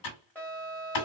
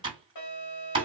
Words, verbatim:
(no speech)